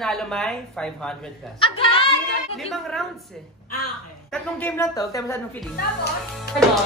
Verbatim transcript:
Nalo may five hundred plus. Agad! Limang rounds eh. Ah, okay. Tatlong game lang to. Tayo masyadong feeling. Tapos?